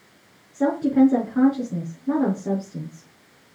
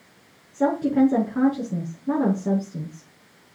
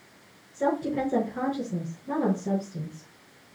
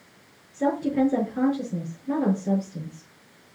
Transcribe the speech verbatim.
Self depends on consciousness, not on substance.